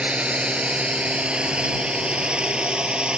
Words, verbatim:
(no speech)